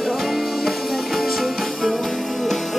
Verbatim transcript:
(no speech)